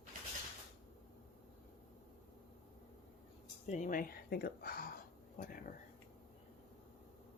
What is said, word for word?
But anyway, I think, oh, whatever.